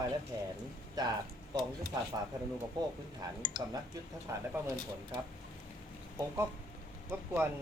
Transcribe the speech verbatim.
และแผนจากกองยุทธศาสตร์สาธารณูปโภคพื้นฐานสำนักยุทธศาสตร์และประเมินผลครับผมก็รบกวน